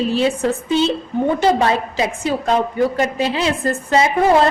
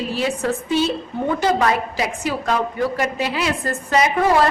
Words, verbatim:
लिए सस्ती motor bike टैक्सियों का उपयोग करते हैं। इससे सैकड़ों और